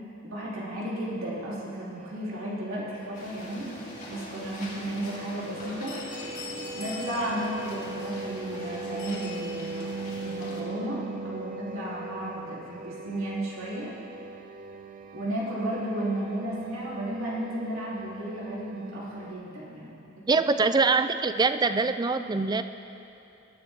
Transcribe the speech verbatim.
البحر كان عالي جدًا أصلًا كان مخيف لغاية دلوقتي خطر يعني، بس كنا ممكن ننزل حاجة بسيطة، نطلع ناكل ناكل صينية المكرونة أو نطلع نقعد في البيسين يعني شوية، وناكل برضه وننام لنا ساعة وبعدين بقى ننزل نلعب بالليل لغاية متأخر جدًا يعني. هي كنت بتقعدي بقى عندِك الجردل ده اللي بنقعد نملاه